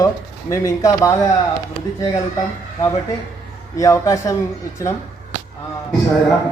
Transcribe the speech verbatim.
మేము ఇంకా బాగా వృద్ధి చేయగలుగుతాం. కాబట్టి ఈ అవకాశం ఇచ్చినాం.